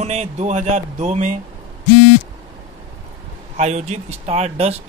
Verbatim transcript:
उन्होंने दो हज़ार दो में आयोजित स्टारडस्ट